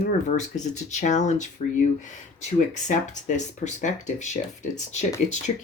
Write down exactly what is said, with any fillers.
in reverse because it's a challenge for you to accept this perspective shift. It's ch- it's tricky